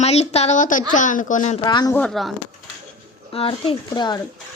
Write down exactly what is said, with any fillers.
మళ్ళీ తర్వాత వచ్చా అనుకో నేను రాను కూడా రాను. ఆడితే ఇప్పుడే ఆడు.